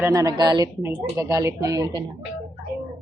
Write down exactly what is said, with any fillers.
Na nagalit na, nagagalit na yung ito na.